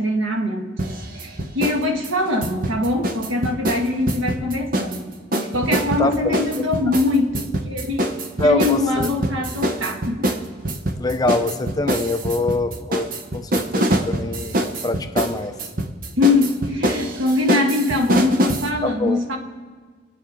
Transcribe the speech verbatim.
treinamentos. E eu vou te falando, tá bom? Qualquer novidade a gente vai conversando. De qualquer forma, tá, você me ajudou muito, porque me animou a voltar a tocar. Legal, você também. Eu vou, vou com certeza também praticar mais. Combinado, então. Vamos falando. Tá bom. Vamos falando.